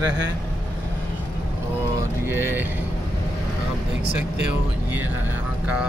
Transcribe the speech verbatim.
है। और ये आप देख सकते हो ये है यहाँ का